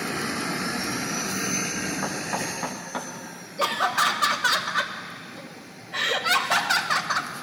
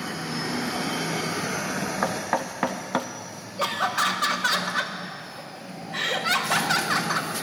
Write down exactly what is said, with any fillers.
(no speech)